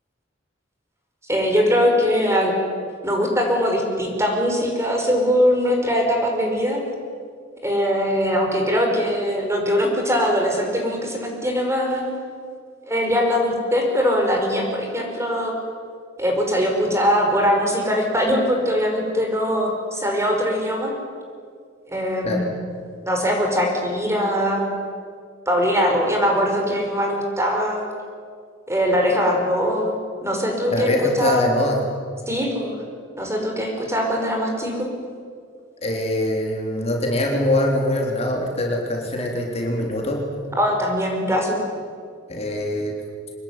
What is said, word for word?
Eh, yo creo que a- nos gusta como distinta música según nuestras etapas de vida. Eh, aunque creo que lo que uno escucha de adolescente como que se mantiene más eh, ya en la adultez, pero en la niñez, por ejemplo, eh, pucha, yo escuchaba pura música en español porque obviamente no sabía otro idioma. Claro. Em, no sé, pues Shakira, Paulina Rubio, me acuerdo que me gustaba, eh, La Oreja Van Gogh. No sé tú La qué oreja estaba escuchabas. de moda. Sí, pues, no sé tú qué escuchabas cuando era más chico. Eh, no tenía como algo muy ordenado, aparte de las canciones de treinta y un minutos. Oh, también un clásico. Eh,